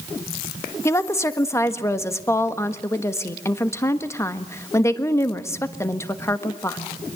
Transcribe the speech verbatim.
He let the circumcised roses fall onto the window seat, and from time to time, when they grew numerous, swept them into a cardboard box.